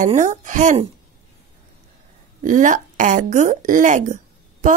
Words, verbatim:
N hen. L egg leg.